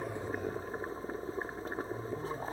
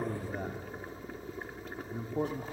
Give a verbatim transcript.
important